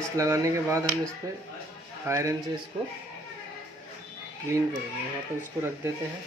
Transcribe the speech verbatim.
इस लगाने के बाद हम इस पर आयरन से इसको क्लीन करेंगे। यहाँ पर इसको रख देते हैं।